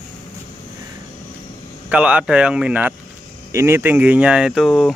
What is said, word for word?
Kalau ada yang minat, ini tingginya itu